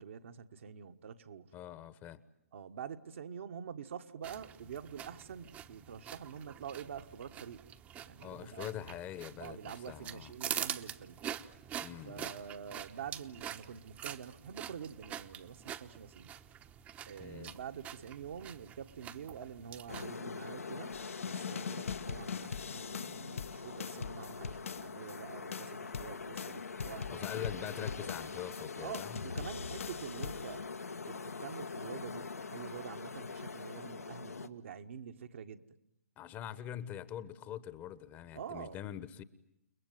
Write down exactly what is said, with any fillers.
تدريبات مثلا تسعين يوم، ثلاث شهور. اه اه فاهم. اه بعد ال تسعين يوم هم بيصفوا بقى وبياخدوا الاحسن ويترشحوا ان هم يطلعوا ايه بقى اختبارات فريق. اه اختبارات حقيقيه بقى يلعبوا بقى في الناشئين ويكمل الفريق. بعد ما كنت مجتهد انا كنت بحب الكوره جدا يعني بس ما كانش نصيب. آه بعد ال تسعين يوم الكابتن جه وقال ان هو عايز يعمل كده فقال لك بقى تركز على الدراسه وكده. اه وكمان حته ان انت بتكمل في الرياضه دي الرياضه عامه بشكل لازم الاهل يكونوا داعمين للفكره جدا، عشان على فكره انت يعتبر بتخاطر برضه فاهم يعني. انت مش دايما بتصيب